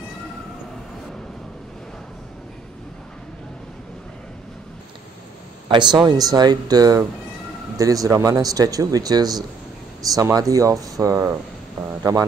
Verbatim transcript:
I saw inside uh, there is Ramana statue, which is Samadhi of uh, uh, Ramana.